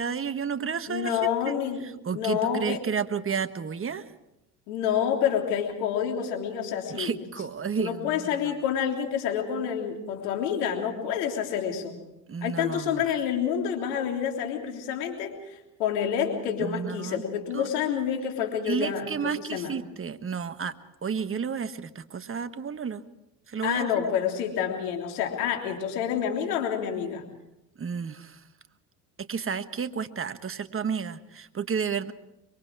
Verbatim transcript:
de ellos. Yo no creo eso de la No, gente. ni, ¿O qué tú no, crees que era que, propiedad tuya? no, pero que hay códigos, amiga. O sea, ¿Qué si tú no puedes código? salir con alguien que salió con el, con tu amiga, no puedes hacer eso. Hay tantos hombres No. en el mundo y vas a venir a salir precisamente con el ex que yo más quise, No. porque tú lo Tú, sabes muy bien que fue el que yo el ex ya, que yo más quise más. quisiste. No. Ah, oye, yo le voy a decir estas cosas a tu pololo. Se lo voy a Ah, no, decir. pero sí, también. O sea, ah, entonces ¿eres mi amiga o no eres mi amiga? Mm, Es que sabes qué cuesta harto ser tu amiga. Porque de verdad,